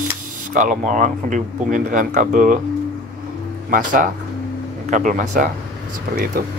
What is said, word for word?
kalau mau langsung dihubungin dengan kabel massa, kabel massa seperti itu.